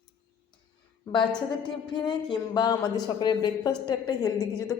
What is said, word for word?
বাচ্চাদের টিফিনে কিংবা আমাদের সকালের ব্রেকফাস্টে একটা হেলদি কিছু তো